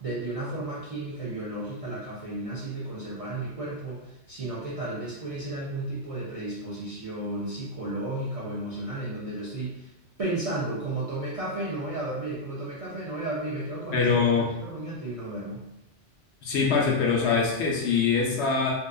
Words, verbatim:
de, de una forma química y biológica la cafeína sirve conservar en el cuerpo, sino que tal vez puede ser algún tipo de predisposición psicológica o emocional en donde yo estoy pensando, como tomé café no voy a dormir, como tomé café no voy a dormir, me quedo con ese Pero, ese rumiante y no duermo. sí, parce, pero sabes que sí está